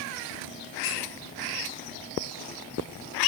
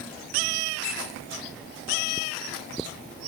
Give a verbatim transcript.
(no speech)